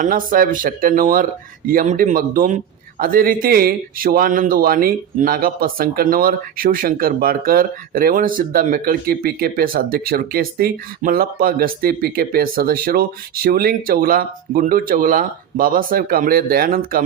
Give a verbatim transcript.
Annasaheb ಶೆಟ್ಟಣ್ಣವರ್, M D Magdum, ಅದೇ ರೀತಿ ಶಿವಾನಂದ ವಾನಿ, Nagappa Sankannavar, Shivashankar Badkar, Revanasiddha ಮೆಕ್ಕಳ್ಕಿ P K P S ಅಧ್ಯಕ್ಷರು Kesti, Mallappa Gasti P K P S ಸದಸ್ಯರು, ಶಿವಲಿಂಗ್ ಚೌಲ, ಗುಂಡು ಚೌಲ, ಬಾಬಾ ಸಾಹೇಬ್ ಕಾಂಬ್ಳೆ, ದಯಾನಂದ್ ಕಾಂಬ್ಳೆ